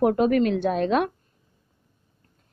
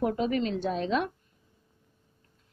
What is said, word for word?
Photo भी मिल जाएगा।